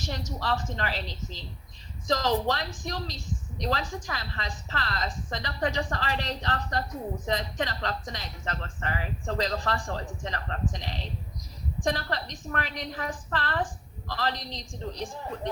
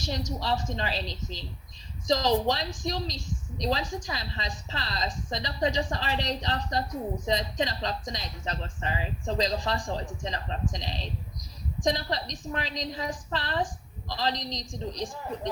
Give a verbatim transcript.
too often or anything. So once you miss, once the time has passed, so doctor just order it after two, so ten o'clock tonight is going to start. So we're going to fast out to ten o'clock tonight. ten o'clock this morning has passed. All you need to do is put the